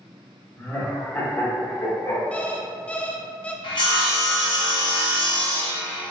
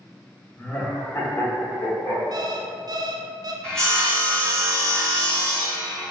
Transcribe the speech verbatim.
(no speech)